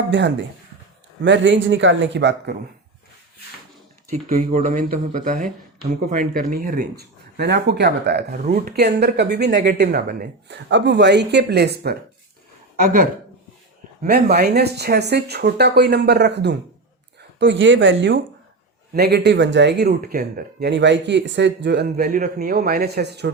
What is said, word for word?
आप ध्यान दें, मैं रेंज निकालने की बात करूं, ठीक, क्योंकि कोडोमेन तो हमें पता है, हमको फाइंड करनी है रेंज। मैंने आपको क्या बताया था, रूट के अंदर कभी भी नेगेटिव ना बने। अब y के प्लेस पर अगर मैं माइनस छः से छोटा कोई नंबर रख दूं तो ये वैल्यू नेगेटिव बन जाएगी रूट के अंदर, यानी y की से जो वैल्यू रखनी है वो माइनस छः से छोटी